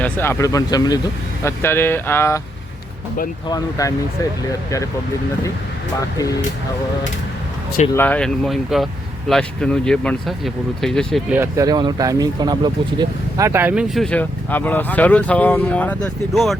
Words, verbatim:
હશે આપણે પણ જમી લીધું. અત્યારે આ બંધ થવાનું ટાઈમિંગ છે એટલે અત્યારે પબ્લિક નથી. બાકી હવે છેલ્લા એન્ડમાં એમ કે લાસ્ટનું જે પણ છે એ પૂરું થઈ જશે એટલે અત્યારે એનો ટાઈમિંગ પણ આપણે પૂછી દઈએ. આ ટાઈમિંગ શું છે આપણે શરૂ થવાનું? સાડા દસથી દોઢ